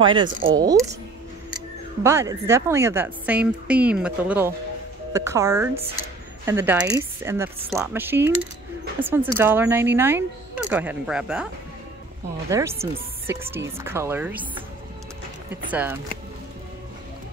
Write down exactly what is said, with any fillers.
quite as old, but it's definitely of that same theme with the little, the cards and the dice and the slot machine. This one's a dollar ninety-nine. I'll go ahead and grab that. Oh, there's some sixties colors. It's a